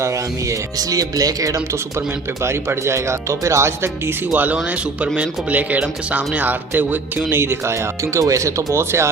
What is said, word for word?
आरामी है, इसलिए black Adam तो सुपरमैन पे भारी पड़ जाएगा। तो फिर आज तक डीसी वालों ने सुपरमैन को ब्लैक एडम के सामने हारते हुए क्यों नहीं दिखाया, क्योंकि वैसे तो बहुत से